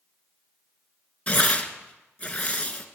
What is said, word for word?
(no speech)